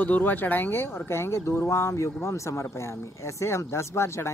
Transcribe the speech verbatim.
दूर्वा चढ़ाएंगे और कहेंगे दूर्वाम युग्मम समर्पयामि। ऐसे हम दस बार चढ़ाएंगे।